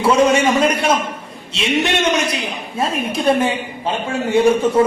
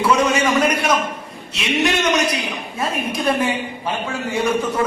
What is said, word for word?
കോടതി നമ്മൾ എടുക്കണം. എന്തിനും നമ്മൾ ചെയ്യണം. ഞാൻ എനിക്ക് തന്നെ പലപ്പോഴും നേതൃത്വത്തോട്